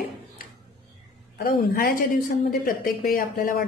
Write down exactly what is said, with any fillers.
आता उन्हाळ्याच्या दिवसांमध्ये प्रत्येक वेळी आपल्याला वाटतं